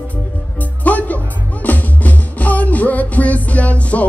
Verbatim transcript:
Unreal Christian soul.